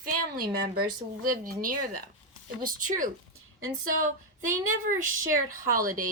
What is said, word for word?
family members who lived near them. It was true. And so they never shared holidays